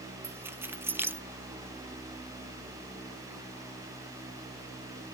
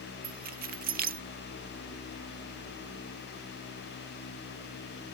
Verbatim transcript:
(no speech)